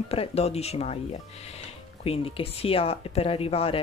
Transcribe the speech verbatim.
dodici maglie, quindi che sia per arrivare